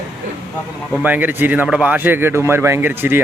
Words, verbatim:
അപ്പം ഭയങ്കര ചിരി, നമ്മുടെ ഭാഷയൊക്കെ കേട്ട് ഉമ്മാർ ഭയങ്കര ചിരിയാണ്.